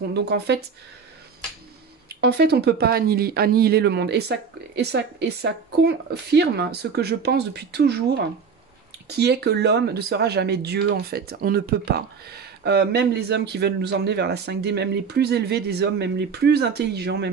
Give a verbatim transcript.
Donc en fait, en fait on peut pas annihiler, annihiler le monde. Et ça, et, ça, et ça confirme ce que je pense depuis toujours, qui est que l'homme ne sera jamais Dieu en fait. On ne peut pas. Euh, même les hommes qui veulent nous emmener vers la cinq D, même les plus élevés des hommes, même les plus intelligents, même